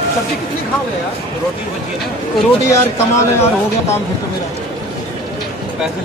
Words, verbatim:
सब्जी कितनी खाओगे यार? रोटी बची है ना। रोटी यार कमाल है यार, हो गया काम फिर तो मेरा। पैसे